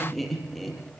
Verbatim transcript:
(no speech)